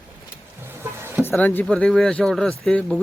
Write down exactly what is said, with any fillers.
सरांची प्रत्येक वेळी अशी ऑर्डर असते. बघू